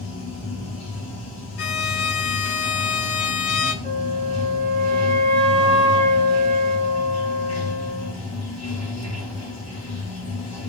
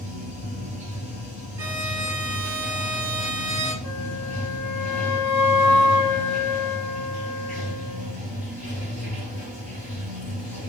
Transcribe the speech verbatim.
(no speech)